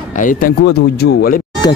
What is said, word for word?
ay tan kuwad hujuu wali